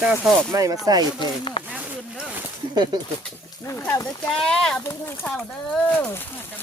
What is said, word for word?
ก้าวขอบไม่มาใส่เถอะนึ่งข้าวเด้อจ้าเอาไปนึ่งข้าวเด้อ